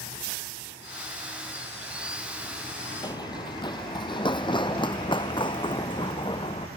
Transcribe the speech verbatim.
(no speech)